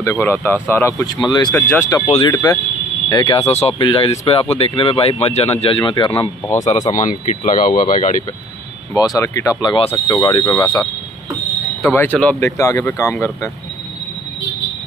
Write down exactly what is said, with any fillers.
देखो रहता सारा कुछ, मतलब इसका जस्ट अपोजिट पे एक ऐसा शॉप मिल जाएगा जिसपे आपको देखने पे भाई मत जाना, जज मत करना। बहुत सारा सामान किट लगा हुआ है भाई गाड़ी पे, बहुत सारा किट आप लगवा सकते हो गाड़ी पे वैसा। तो भाई चलो अब देखते हैं आगे पे काम करते हैं।